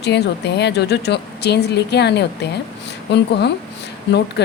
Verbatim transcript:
change होते हैं या जो जो चेंज लेके आने होते हैं उनको हम नोट कर